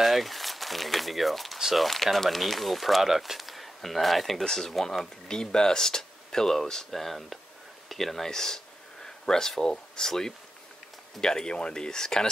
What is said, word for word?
bag, and you're good to go. So kind of a neat little product, and I think this is one of the best pillows, and to get a nice restful sleep, you gotta get one of these. Kind of